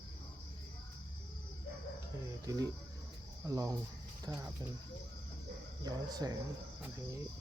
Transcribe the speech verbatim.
ทีนี้ลองถ้าเป็นย้อนแสงอะไรนี้